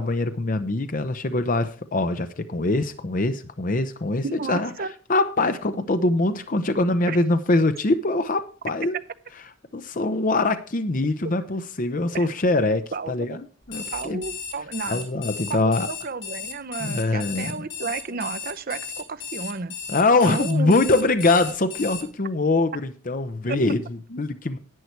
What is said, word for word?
banheiro com minha amiga, ela chegou de lá, ó, já fiquei com esse, com esse, com esse, com esse. Eu disse, ah, Nossa, rapaz, ficou com todo mundo. Quando chegou na minha vez não fez o tipo, eu, rapaz, eu sou um aracnídeo, não é possível, eu sou o xereque, tá qual, ligado? Eu qual, fiquei. qual, não, Exato, qual então. foi o problema? Que até o É... Shrek, não, até o Shrek ficou com a Fiona. Não, Então, muito obrigado, sou pior do que um ogro, então, verde. Que